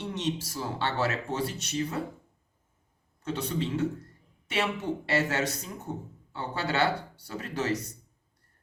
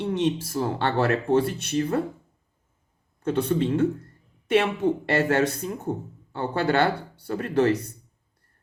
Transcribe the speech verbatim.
em y agora é positiva, porque eu estou subindo. Tempo é zero vírgula cinco ao quadrado sobre dois.